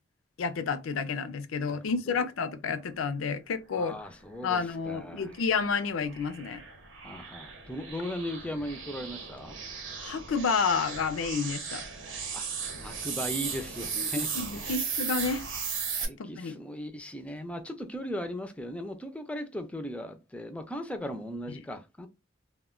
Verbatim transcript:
やってたっていうだけなんですけど、インストラクターとかやってたんで、結構、ああ、そうであすか。の、雪山には行きますね。はあはあ、どの、どの辺の雪山に来られました？白馬がメインでした。白馬いいですよね。雪質がね、特に。雪質もいいしね。まあちょっと距離はありますけどね。もう東京から行くと距離があって、まあ関西からも同じか。か